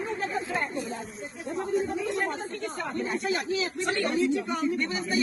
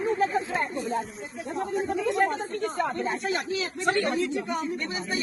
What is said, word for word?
Ну, на конкретно, блядь. Я не буду стоять, блядь. Нет, не стоять, не стоять.